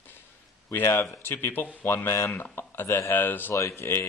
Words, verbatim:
We have two people, one man that has like a